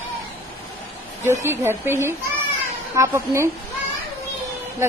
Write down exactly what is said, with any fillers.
जो कि घर पे ही आप अपने